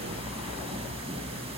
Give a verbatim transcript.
(no speech)